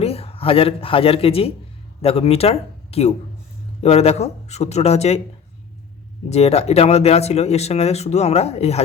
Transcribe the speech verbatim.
হাজার হাজার কেজি দেখো মিটার কিউব। এবারে দেখো সূত্রটা হচ্ছে যে এটা এটা আমাদের দেওয়া ছিল, এর সঙ্গে শুধু আমরা এই